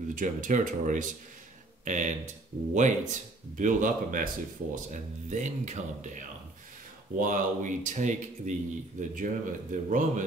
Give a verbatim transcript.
the German territories and wait, build up a massive force, and then come down, while we take the the German, the Romans